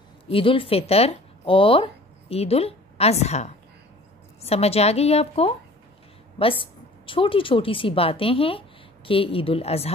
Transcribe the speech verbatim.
ईद उल फितर और ईद उल अज़हा। समझ आ गई आपको? बस छोटी छोटी सी बातें हैं कि ईद उल अज़हा